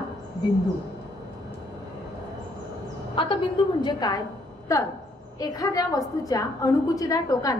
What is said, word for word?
बिंदू. आता बिंदू म्हणजे काय तर एखाद्या वस्तूच्या अणुकुचीदार टोकाने